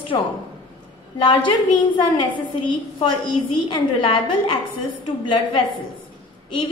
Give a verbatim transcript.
strong. Larger veins are necessary for easy and reliable access to blood vessels.